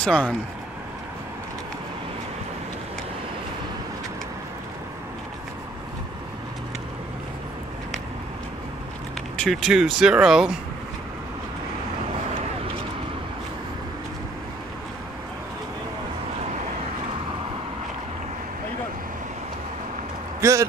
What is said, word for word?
Sun. two two zero. Good.